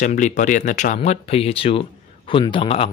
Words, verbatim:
template pariat na tram ngat phei hi chu hun danga ang